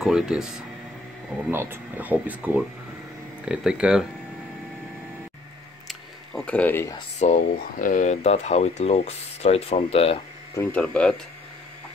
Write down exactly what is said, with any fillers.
cool it is or not. I hope it's cool. Okay, take care. Okay, so uh, that's how it looks straight from the printer bed.